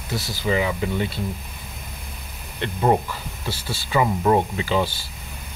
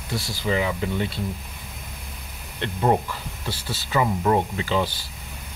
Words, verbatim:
this is where I've been leaking. It broke. This this drum broke because